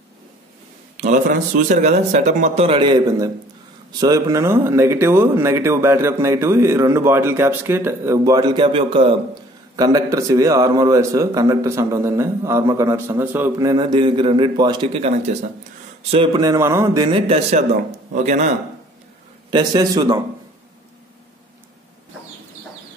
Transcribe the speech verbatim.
అలా ఫ్రెండ్స్ చూసారు కదా, సెటప్ మొత్తం రెడీ అయిపోయింది. సో ఇప్పుడు నేను నెగిటివ్ నెగిటివ్ బ్యాటరీ యొక్క నెగిటివ్ రెండు బాటిల్ క్యాప్స్ కి, బాటిల్ క్యాప్ యొక్క కండక్టర్స్ ఇవి ఆర్మర్ వైర్స్ కండక్టర్స్ అంటుందండి, ఆర్మర్ కండక్టర్స్ అంటారు. సో ఇప్పుడు నేను దీనికి రెండింటి పాజిటివ్ కి కనెక్ట్ చేశాను. సో ఇప్పుడు నేను మనం దీన్ని టెస్ట్ చేద్దాం. ఓకేనా, టెస్ట్ చేసి చూద్దాం.